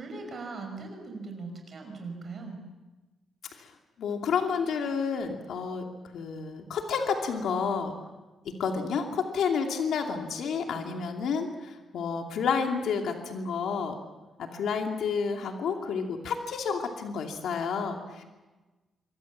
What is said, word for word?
분리가 안 되는 분들은 어떻게 하면 좋을까요? 뭐 그런 분들은 어 그 커튼 같은 거 있거든요. 커튼을 친다든지 아니면은 뭐 블라인드 같은 거 아 블라인드하고 그리고 파티션 같은 거 있어요.